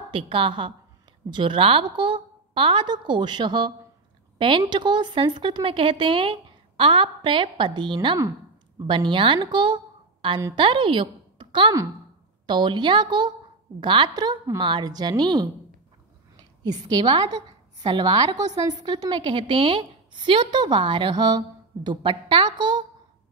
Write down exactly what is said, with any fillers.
टीकाः, जुराब को पादकोशः, पैंट को संस्कृत में कहते हैं आप्रपदीनम, बनियान को अंतरयुक्तकम, तौलिया को गात्र मार्जनी। इसके बाद सलवार को संस्कृत में कहते हैं स्युतवारः, दुपट्टा को